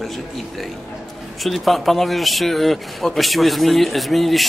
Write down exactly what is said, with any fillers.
idei. Czyli pa, panowie żeście właściwie zmieni, zmieniliście